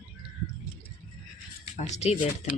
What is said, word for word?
First இதை எடுத்துங்க.